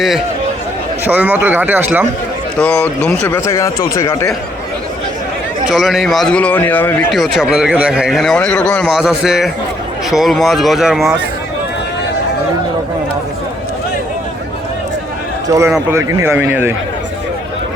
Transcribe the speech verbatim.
সবে মাত্র ঘাটে আসলাম, তো ধুমসে বেচা কেনা চলছে ঘাটে। চলেন এই মাছগুলো নিলামে বিক্রি হচ্ছে, আপনাদেরকে দেখায়। এখানে অনেক রকমের মাছ আছে, শোল মাছ, গজার মাছ, বিভিন্ন রকমের মাছ আছে। চলেন আপনাদেরকে নিলামে নিয়ে যাই।